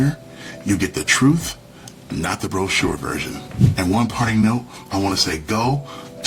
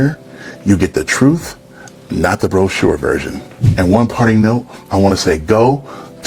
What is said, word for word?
You get the truth, not the brochure version. And one parting note, I want to say go